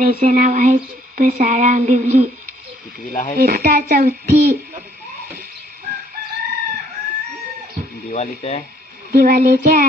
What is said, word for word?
त्याचे नाव आहे पसारा आंबिवली. इयत्ता चौथी. दिवाळीचे दिवाळीचे